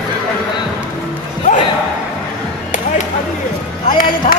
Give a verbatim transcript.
आया